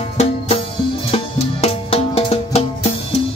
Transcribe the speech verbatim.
(no speech)